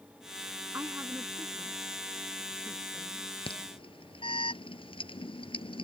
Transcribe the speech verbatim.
I have an obsession.